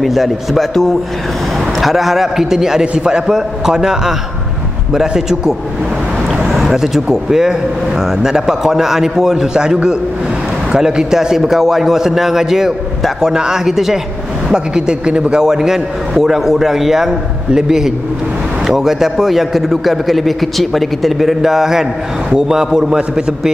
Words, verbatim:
min dzalik. Sebab tu harap-harap kita ni ada sifat apa? Qanaah, berasa cukup. Rasa cukup ya. Ha, nak dapat qanaah ni pun susah juga. Kalau kita asyik berkawan dengan orang senang aja, tak qanaah kita, Syekh. Maka kita kena berkawan dengan orang-orang yang lebih, orang kata apa, yang kedudukan mereka lebih kecil pada kita, lebih rendah kan. Rumah pun rumah sempit-sempit.